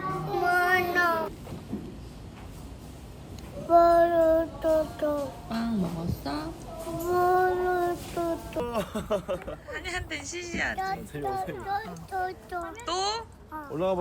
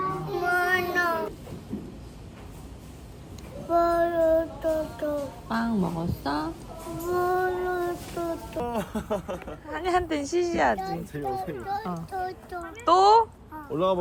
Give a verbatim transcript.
빵 먹었어? 한이한테는 시시하지? 재미없어. 또? 올라가 봐.